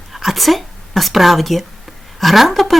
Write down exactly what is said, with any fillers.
А це, насправді, гранта